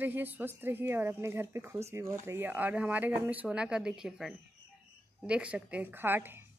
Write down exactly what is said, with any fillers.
रहिए, स्वस्थ रहिए और अपने घर पे खुश भी बहुत रहिए। और हमारे घर में सोना का देखिए फ्रेंड, देख सकते हैं खाट